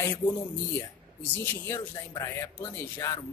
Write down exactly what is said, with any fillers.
a ergonomia. Os engenheiros da Embraer planejaram